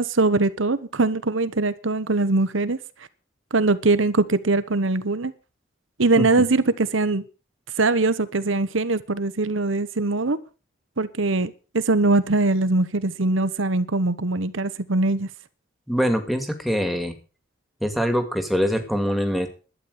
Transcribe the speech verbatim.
sobre todo cuando cómo interactúan con las mujeres, cuando quieren coquetear con alguna. Y de nada Ujú. sirve que sean sabios o que sean genios, por decirlo de ese modo, porque eso no atrae a las mujeres y no saben cómo comunicarse con ellas. Bueno, pienso que es algo que suele ser común en